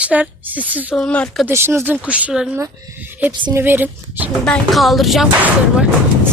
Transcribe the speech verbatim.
Arkadaşlar siz siz olun, arkadaşınızın kuşlarını hepsini verin. Şimdi ben kaldıracağım kuşlarımı.